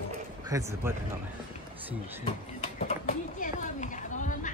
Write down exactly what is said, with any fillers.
开直播知道吗？是是。